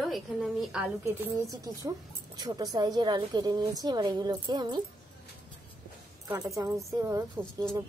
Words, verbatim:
এখানে আমি আলু কেটে নিয়েছি, কিছু ছোট সাইজের আলু কেটে নিয়েছি। এবার এগুলোকে আমি কাঁটা চামচ দিয়ে ভাবে ফুকিয়ে নেব।